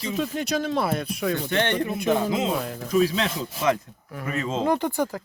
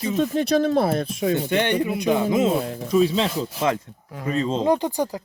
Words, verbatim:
Ну тут нічого немає, що йому тут, тут нічого немає. Ну, що візьмеш от пальцем, ага. Провів голову. Ну то це так.